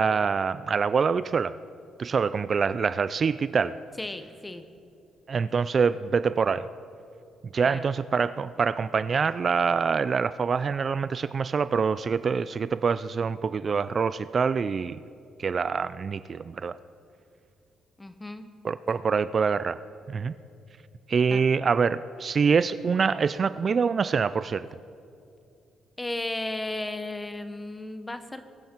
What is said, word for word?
a, al agua de habichuela. Tú sabes, como que la, la salsita y tal. Sí, sí. Entonces, vete por ahí. Ya, entonces, para, co- para acompañarla, la, la fabada generalmente se come sola, pero sí que te, sí que te puedes hacer un poquito de arroz y tal y queda nítido, en verdad. Ujú. Por, por- por ahí puede agarrar. Ujú. Ah. Y a ver, si es una, ¿es una comida o una cena, por cierto? Eh, va a ser